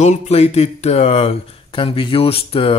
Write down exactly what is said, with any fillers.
Gold-plated uh, can be used uh,